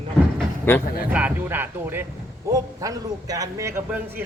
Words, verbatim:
นะสารอยู่หน้าตู้เด้โอ้ท่านลูกการแม่กับเบิ้งสิ